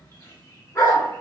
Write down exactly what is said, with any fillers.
(no speech)